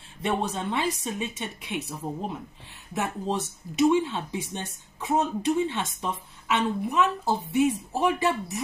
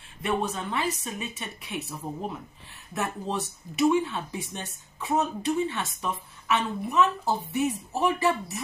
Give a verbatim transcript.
there was an isolated case of a woman that was doing her business, crawl, doing her stuff, and one of these older